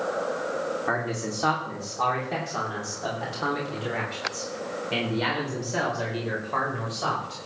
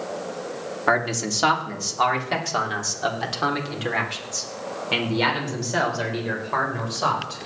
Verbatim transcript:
Hardness and softness are effects on us of atomic interactions, and the atoms themselves are neither hard nor soft,